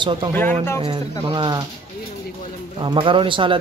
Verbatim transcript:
Sotong hon and mga uh, macaroni salad.